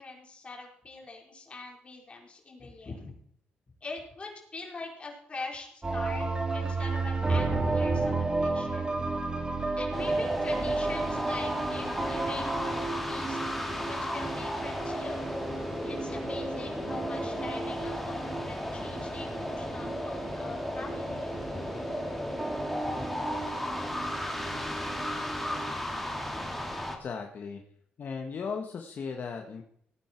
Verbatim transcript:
different set of feelings and rhythms in the year. It would feel like a fresh start instead of an end of year celebration. And maybe traditions like Thanksgiving or feast would feel different too. It's amazing how much timing alone can change the emotional tone of holiday. Exactly. And you also see that in